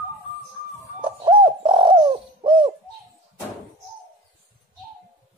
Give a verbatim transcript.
(no speech)